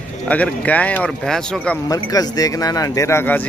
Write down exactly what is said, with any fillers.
अगर गाय और भैंसों का मरकज़ देखना है ना डेरा गाजी